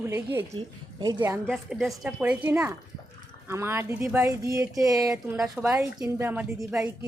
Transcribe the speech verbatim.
ভুলে গিয়েছি, এই যে আমি আজকে ড্রেসটা পরেছি না, আমার দিদিভাই দিয়েছে। তোমরা সবাই চিনবে আমার দিদিভাইকে।